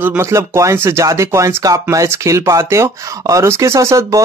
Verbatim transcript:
मतलब कॉइन्स ज्यादा कॉइन्स का आप मैच खेल पाते हो। और उसके साथ साथ